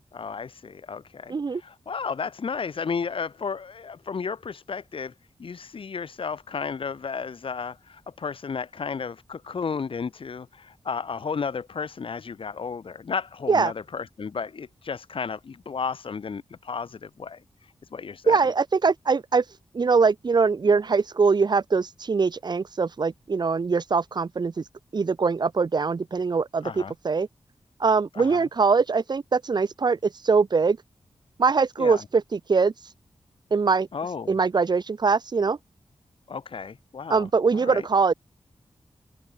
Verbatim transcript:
Oh, I see. Okay. Mhm. Wow, that's nice. I mean, uh, for from your perspective, you see yourself kind of as uh, a person that kind of cocooned into uh, a whole nother person as you got older. Not whole Yeah. nother person, but it just kind of you blossomed in a positive way, is what you're Yeah, I saying. I think I've I've I've you know, like, you know, you're in high school, you have those teenage angst of like, you know, and your self-confidence is either going up or down depending on what other Uh-huh. people say. Um, when you're Uh-huh. in college, I think that's a nice part. It's so big. My high school was Yeah. fifty kids in my in Oh, my graduation class, you know. okay. Um, Wow. but when All you go to right. college